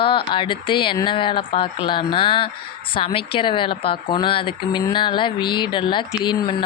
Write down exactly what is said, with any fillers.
அடுத்து என்ன வேலை பார்க்கலான்னா சமைக்கிற வேலை பார்க்கணும். அதுக்கு முன்னால் வீடெல்லாம் க்ளீன் பண்ண